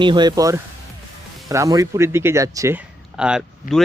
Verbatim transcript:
হয়ে পর রামহরিপুরের দিকে যাচ্ছে আর দূরে